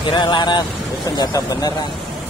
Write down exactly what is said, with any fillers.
Kira laras, senjata beneran.